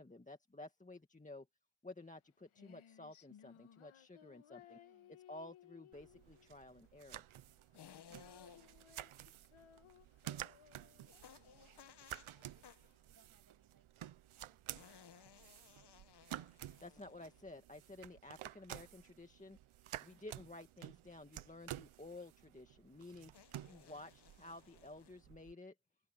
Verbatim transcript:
of them. That's that's the way that you know whether or not you put too much salt There's in something, too no much sugar in other something. It's all through way. basically trial and error. So That's not what I said. I said in the African American tradition, we didn't write things down. You learned the oral tradition, meaning you watched how the elders made it,